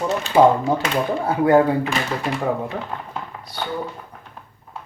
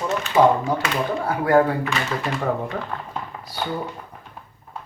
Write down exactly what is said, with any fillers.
for a flower, not a bottle, and we are going to make the tempera water. So